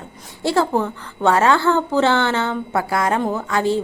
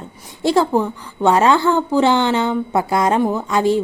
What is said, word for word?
ఇక వరాహ పురాణం ప్రకారము అవి